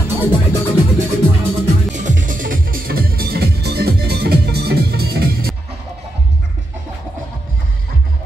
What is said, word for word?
(no speech)